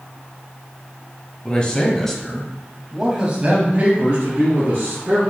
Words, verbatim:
But I say, mister, what has them papers to do with a spare